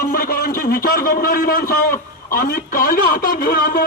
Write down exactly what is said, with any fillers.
आंबेडकरांचे विचार जपणारी माणसं आहोत. आम्ही कायदा हातात घेऊन आंदोलन